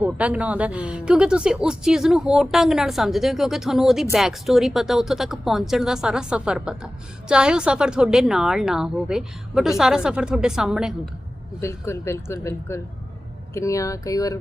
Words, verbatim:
ਹੋਰ ਢੰਗ ਨਾਲ ਆਉਂਦਾ, ਕਿਉਂਕਿ ਤੁਸੀਂ ਉਸ ਚੀਜ਼ ਨੂੰ ਹੋਰ ਢੰਗ ਨਾਲ ਸਮਝਦੇ ਹੋ, ਕਿਉਂਕਿ ਤੁਹਾਨੂੰ ਉਹਦੀ ਬੈਕ ਸਟੋਰੀ ਪਤਾ, ਉੱਥੋਂ ਤੱਕ ਪਹੁੰਚਣ ਦਾ ਸਾਰਾ ਸਫ਼ਰ ਪਤਾ, ਚਾਹੇ ਉਹ ਸਫ਼ਰ ਤੁਹਾਡੇ ਨਾਲ ਨਾ ਹੋਵੇ, ਬਟ ਉਹ ਸਾਰਾ ਸਫ਼ਰ ਤੁਹਾਡੇ ਸਾਹਮਣੇ ਹੁੰਦਾ। ਬਿਲਕੁਲ ਬਿਲਕੁਲ ਬਿਲਕੁਲ। ਕਿੰਨੀਆਂ ਕਈ ਵਾਰ